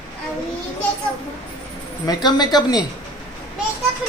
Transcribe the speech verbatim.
Makeup makeup nih. Makeup